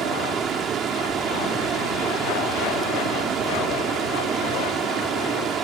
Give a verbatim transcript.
(no speech)